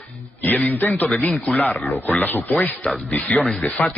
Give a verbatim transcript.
y el intento de vincularlo con las supuestas visiones de Fátima